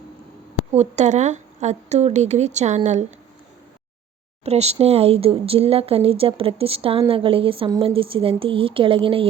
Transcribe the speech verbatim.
ಉತ್ತರ ಹತ್ತು degree channel. ಪ್ರಶ್ನೆ ಐದು. ಜಿಲ್ಲಾ ಖನಿಜ ಪ್ರತಿಷ್ಠಾನಗಳಿಗೆ ಸಂಬಂಧಿಸಿದಂತೆ ಈ ಕೆಳಗಿನ